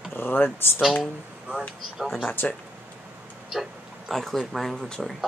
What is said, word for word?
redstone, and that's it. I cleared my inventory.